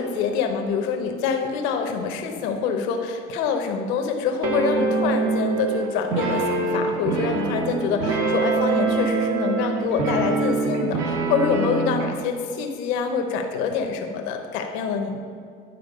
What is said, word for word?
节点吗？比如说你在遇到了什么事情，或者说看到了什么东西之后，会让你突然间的就是转变的想法，或者说让你突然间觉得说，哎，方言确实是能让给我带来自信的，或者说有没有遇到哪些契机啊，或者转折点什么的，改变了你？